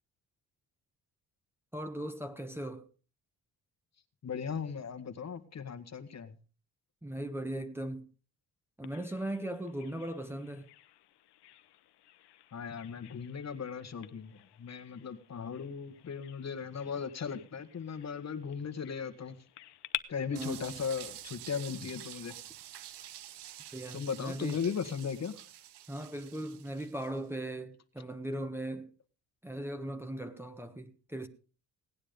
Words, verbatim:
और दोस्त आप कैसे हो? बढ़िया हूँ मैं। आप बताओ, आपके हाल चाल क्या है? मैं भी बढ़िया एकदम। मैंने सुना है कि आपको घूमना बड़ा पसंद है। हाँ यार, मैं घूमने का बड़ा शौकीन हूँ। मैं मतलब पहाड़ों पे मुझे रहना बहुत अच्छा लगता है, तो मैं बार बार घूमने चले जाता हूँ। कहीं भी छोटा हाँ, सा छुट्टियाँ मिलती है तो मुझे। बढ़िया। तुम बताओ, मैं भी। तुम्हें भी पसंद है क्या? हाँ बिल्कुल, मैं भी पहाड़ों पे या मंदिरों में ऐसी जगह घूमना पसंद करता हूँ काफ़ी। तीर्थ।